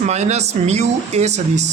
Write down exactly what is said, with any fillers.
Minus mu A सदिश।